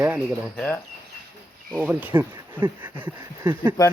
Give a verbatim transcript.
นี่ก็ได้แท้โอ้มันกิน